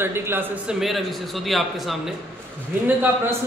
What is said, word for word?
thirty classes से मैं रवि सिसोदिया आपके सामने भिन्न का प्रश्न